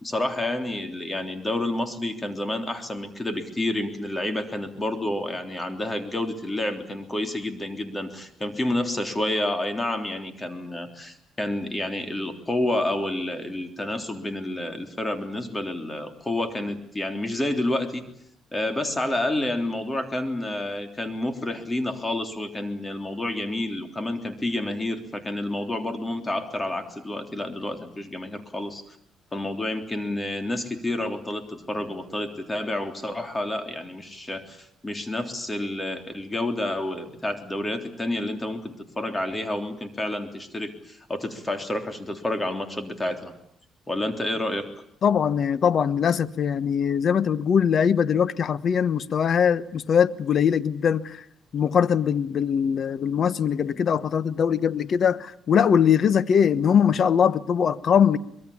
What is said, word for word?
بصراحة يعني يعني الدوري المصري كان زمان أحسن من كده بكتير. يمكن اللعيبة كانت برضو يعني عندها جودة اللعب كان كويسة جدا جدا. كان في منافسة شوية، أي نعم. يعني كان كان يعني القوة أو ال- التناسب بين ال- الفرق بالنسبة للقوة كانت يعني مش زي دلوقتي. آه، بس على الأقل يعني الموضوع كان آه، كان مفرح لينا خالص، وكان الموضوع جميل، وكمان كان فيه جماهير، فكان الموضوع برضو ممتع أكتر، على عكس دلوقتي. لا، دلوقتي مفيش جماهير خالص. فالموضوع يمكن آه، ناس كتيرة بطلت تتفرج وبطلت تتابع، وبصراحة لا يعني مش مش نفس ال- الجودة أو بتاعة الدوريات التانية اللي أنت ممكن تتفرج عليها، وممكن فعلا تشترك أو تدفع اشتراك عشان تتفرج على الماتشات بتاعتها. ولا أنت إيه رأيك؟ طبعا يعني طبعا للاسف يعني زي ما انت بتقول اللعيبه دلوقتي حرفيا مستواها مستويات قليله جدا مقارنه بال- بال- بالمواسم اللي قبل كده او فترات الدوري قبل كده. ولا واللي يغيظك ايه ان هم ما شاء الله بيطلبوا ارقام